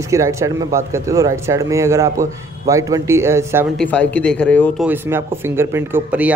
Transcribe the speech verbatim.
इसकी right side में बात करते हो तो राइट साइड में अगर आप वाई ट्वेंटी सेवेंटी फाइव की देख रहे हो तो इसमें आपको फिंगरप्रिंट के ऊपर ही